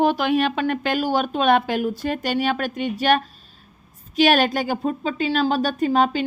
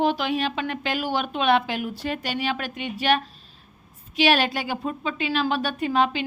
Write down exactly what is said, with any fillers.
તો અહીં આપણને પહેલું વર્તુળ આપેલું છે, તેની આપણે ત્રિજ્યા સ્કેલ એટલે કે ફૂટપટ્ટીના મદદથી માપી